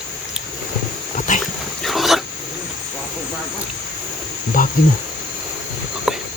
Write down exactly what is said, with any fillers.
Patay. Yun mo doon. Bagi mo. Okay.